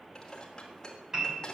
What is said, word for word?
(no speech)